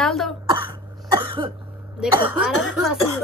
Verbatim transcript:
डाल दो। देखो आ रहा है खांसी।